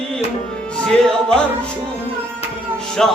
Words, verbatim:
Şevarşu